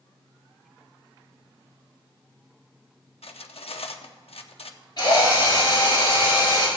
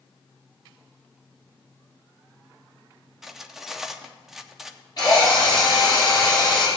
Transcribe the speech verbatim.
(no speech)